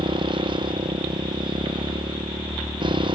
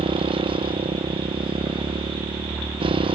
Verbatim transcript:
(no speech)